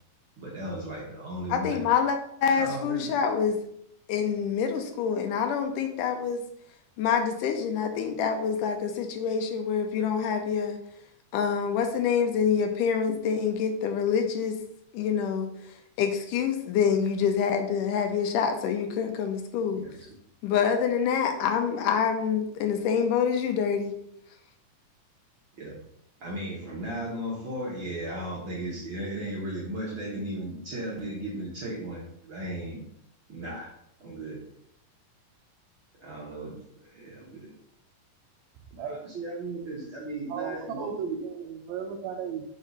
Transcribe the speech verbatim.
But that was like the only I think one. my last flu shot was in middle school, and I don't think that was my decision. I think that was like a situation where if you don't have your um, what's the names and your parents didn't get the religious, you know, excuse, then you just had to have your shot so you couldn't come to school. Yes. But other than that, I'm I'm in the same boat as you, Dirty. Yeah. I mean, from now going forward, yeah, I don't think it's it ain't really much they can even tell me to get me to take one. I ain't nah, I'm good. I don't know. Yeah, I'm good. Uh, see, I mean, 'cause, I mean, oh, nah, both of them,